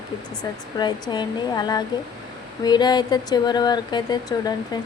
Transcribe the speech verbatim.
Subscribe చేయండి. అలాగే video అయితే చివరి వరకు అయితే చూడండి ఫ్రెండ్స్.